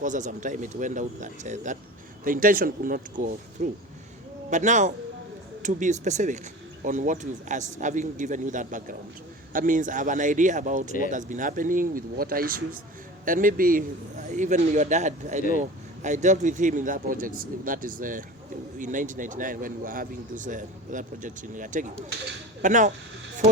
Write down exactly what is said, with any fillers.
cause us some time it went out that uh, that the intention could not go through. But now, to be specific on what we've asked, having given you that background, that means I have an idea about yeah. what has been happening with water issues, and maybe even your dad, I yeah. know, I dealt with him in that project, that is uh, in nineteen ninety-nine when we were having this uh, that project in Gategi. But now,